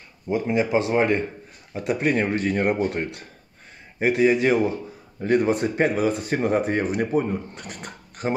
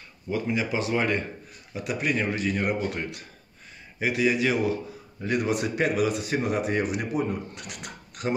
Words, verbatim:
Вот меня позвали, отопление у людей не работает. Это я делал лет двадцать пять двадцать семь назад, я уже не помню.